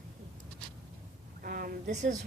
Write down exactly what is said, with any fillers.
Um, this is